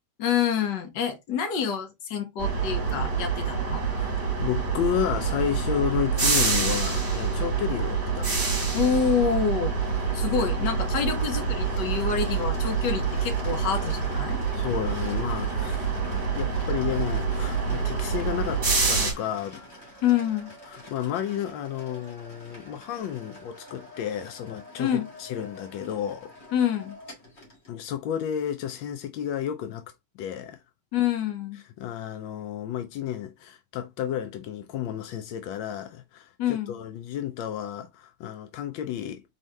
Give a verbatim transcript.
うーん。え、何を専攻っていうか、やってたの？僕は最初のいちねんは長距離をやってたんですよ。おお、すごい。なんか体力作りという割には長距離って結構ハードじゃない？そうだね、まあ、やっぱりでも、適性がなかったのか、うん。まあ、周りの、あのーまあ、班を作って、その長距離うん。走るんだけど、うん。そこでちょっと戦績が良くなくって、うん。あのーまあ、いちねん経ったぐらいの時に顧問の先生から、ちょっうん。と、潤太は、あの、短距離